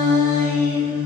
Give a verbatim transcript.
(no speech)